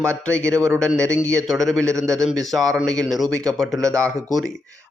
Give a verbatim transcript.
மற்ற இருவருடன் நெருங்கிய தொடர்பில் இருந்ததும் விசாரணையில் நிரூபிக்கப்பட்டுள்ளதாக கூறி